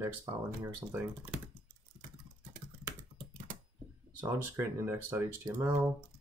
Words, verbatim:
index file in here or something. So I'll just create an index.html.